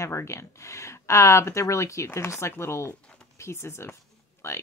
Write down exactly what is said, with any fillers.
ever again. Uh, but they're really cute. They're just like little pieces of like